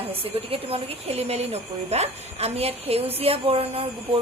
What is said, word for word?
হৈছে, গতিকে তোমালোকে খেলি মেলি নকৰিবা। আমি ইয়াত সেউজীয়া বৰণৰ